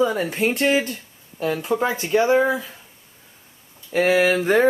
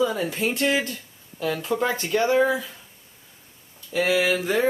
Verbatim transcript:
and painted and put back together, and there